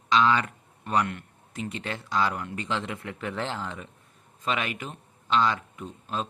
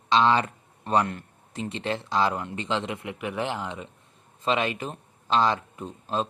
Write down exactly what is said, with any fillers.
R one, think it as R one because reflected by R. For I two, R two. Okay.